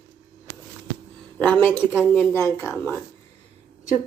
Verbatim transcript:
Rahmetli annemden kalma. Çok